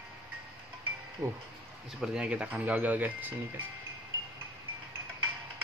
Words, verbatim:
Uh, sepertinya kita akan gagal guys di sini guys.